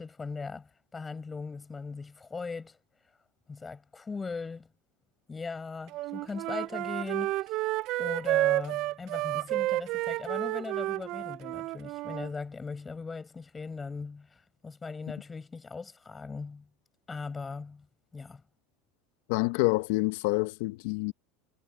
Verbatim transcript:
von der Behandlung, dass man sich freut und sagt, cool, ja, so kann es weitergehen. Oder einfach ein bisschen Interesse zeigt, aber nur wenn er darüber reden will natürlich. Wenn er sagt, er möchte darüber jetzt nicht reden, dann muss man ihn natürlich nicht ausfragen. Aber ja. Danke auf jeden Fall für die